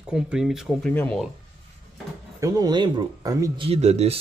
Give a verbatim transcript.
comprime e descomprime a mola. Eu não lembro a medida desse